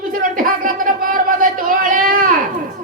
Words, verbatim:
ಹಾಕ್ಲತ್ತಾರ bar ಬಂದೈತಿ ಹೋಳೆ